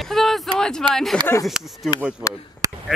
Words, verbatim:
That was so much fun. This is too much fun.